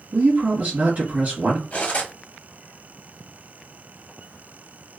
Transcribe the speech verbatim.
Will you promise not to press one?